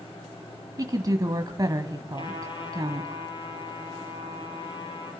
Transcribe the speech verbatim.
He could do the work better, he thought. Don't.